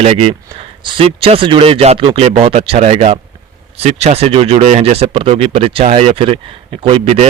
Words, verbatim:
मिलेगी। शिक्षा से जुड़े जातकों के लिए बहुत अच्छा रहेगा। शिक्षा से जो जुड़े हैं, जैसे प्रतियोगी परीक्षा है या फिर कोई विदेश